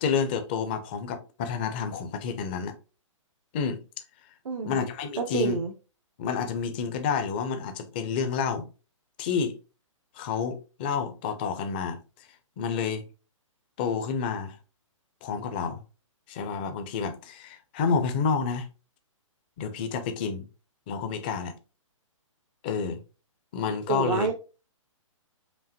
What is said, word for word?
เจริญเติบโตมาพร้อมกับวัฒนธรรมของประเทศนั้น ๆ น่ะ อืม อืม มันอาจจะไม่มกี็จรจิริง ง มันอาจจะมีจริงก็ได้ หรือว่ามันอาจจะเป็นเรื่องเล่าที่เขาเล่าต่อ ๆ กันมา มันเลยโตขึ้นมาพร้อมกับเรา ใช่เปล่า แบบบางทีแบบ "ห้ามออกไปข้างนอกนะ เดี๋ยวผีจับไปกิน" เราก็ไม่กล้าแล้ว เออ มันกหร็ือวเล่า ย